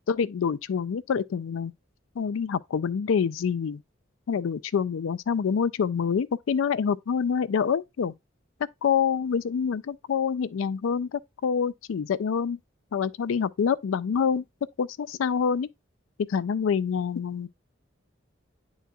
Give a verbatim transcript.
tôi định đổi trường ấy, tôi lại tưởng là "Ôi, đi học có vấn đề gì, hay là đổi trường để nó sang một cái môi trường mới có khi nó lại hợp hơn, nó lại đỡ ấy. Kiểu các cô ví dụ như là các cô nhẹ nhàng hơn, các cô chỉ dạy hơn, hoặc là cho đi học lớp vắng hơn, các cô sát sao hơn ấy, thì khả năng về nhà mà